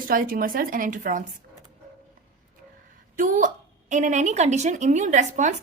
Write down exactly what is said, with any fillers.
destroy the tumor cells and interferons. To, in an any condition, immune response